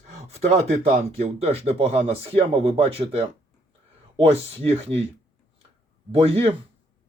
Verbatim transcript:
Втрати танків теж непогана схема. Ви бачите ось їхні бої.